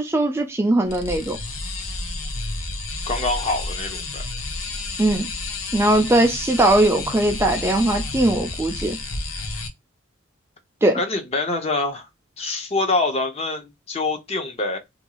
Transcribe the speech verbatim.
收支平衡的那种，刚刚好的那种呗。嗯，然后在西岛有可以打电话订，我估计。对，赶紧呗，那就说到咱们就定呗。